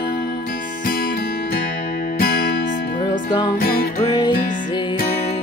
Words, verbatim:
This world's gone crazy.